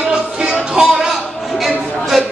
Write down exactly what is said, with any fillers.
Get caught up in the